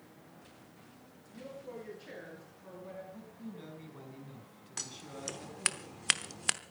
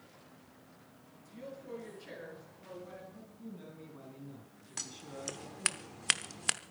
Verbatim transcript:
You'll throw your chair or whatever. You know me well enough to be sure.